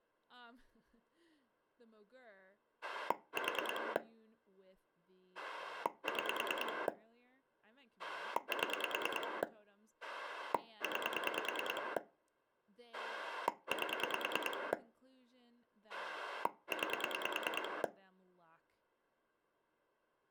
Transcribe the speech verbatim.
Um, the Mogur commune with the uh, earlier. I meant commune totems, and they the conclusion that them luck